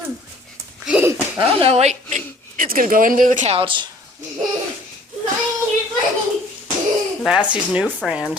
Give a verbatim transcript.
Oh no, wait. It's gonna go into the couch. Lassie's new friend.